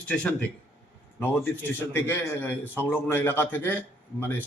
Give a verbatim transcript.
station থেকে Nabadwip station থেকে সংলগ্ন এলাকা থেকে মানে